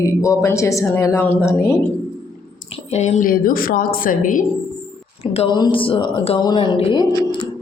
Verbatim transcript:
Open చేశాను ఎలా ఉందని. ఏం లేదు, ఫ్రాక్స్ అవి, గౌన్స్ గౌన్ అండి.